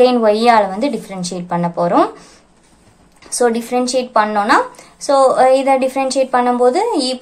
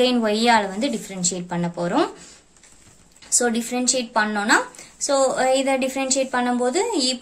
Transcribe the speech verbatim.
tan y ஆல வந்து differentiate பண்ண போறோம். So differentiate பண்ணோம்னா so இத differentiate பண்ணும்போது e